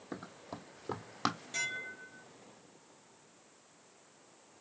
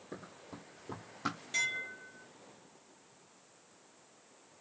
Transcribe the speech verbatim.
(no speech)